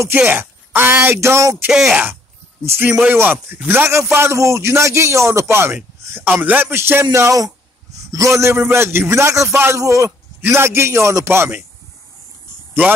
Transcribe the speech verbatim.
don't care. I don't care. You stream where you want. If you're not going to follow the rules, you're not getting your own apartment. I'm going to let Miz Shem know you're going to live in residence. If you're not going to follow the rules, you're not getting your own apartment.